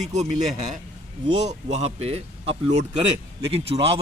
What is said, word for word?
को मिले हैं वो वहां पे अपलोड करे, लेकिन चुनाव